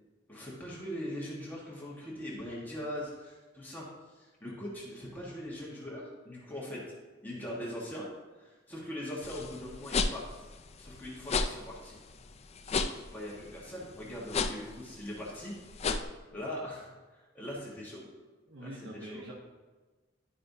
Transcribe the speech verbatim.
Vous faites pas jouer les, les jeunes joueurs que vous recrutez, Brahim Diaz, tout ça. Le coach ne fait pas jouer les jeunes joueurs. Du coup, en fait, il garde les anciens. Sauf que les anciens, au bout d'un moment, ils partent. Sauf qu'une fois qu'ils sont partis, il n'y a plus personne. Regarde, il est parti. Là, là c'était chaud. Là, oui, c'était chaud.